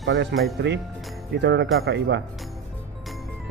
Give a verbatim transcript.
Pares may three. Dito na nagkakaiba.